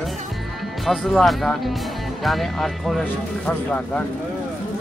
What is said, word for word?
kazılardan, yani arkeolojik kazılardan